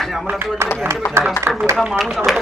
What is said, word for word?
आणि आम्हाला असं वाटतं की ह्याच्यापेक्षा जास्त मोठा माणूस आमच्या